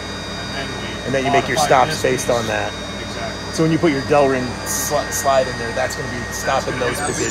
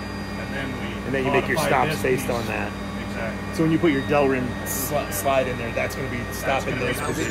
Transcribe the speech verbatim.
And then we and then you make your stops based piece. on that. Exactly. So when you put your Delrin sl slide in there, that's going to be stopping those positions.